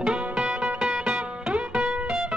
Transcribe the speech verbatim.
(no speech)